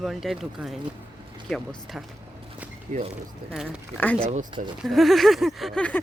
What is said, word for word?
ঘন্টায় ঢোকা হয়নি। কি অবস্থা, কি অবস্থা, হ্যাঁ অবস্থা